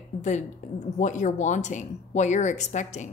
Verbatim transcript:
the what you're wanting, what you're expecting.